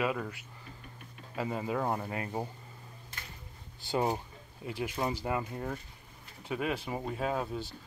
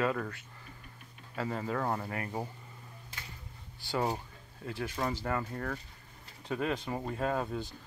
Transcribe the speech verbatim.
gutters, and then they're on an angle, so it just runs down here to this, and what we have is